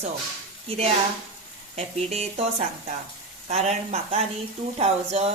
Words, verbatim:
so कित्याक happy day तो सांगता कारण म्हाका न्ही टू थावजंड